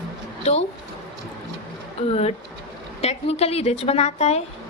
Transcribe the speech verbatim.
तो technically rich बनाता है,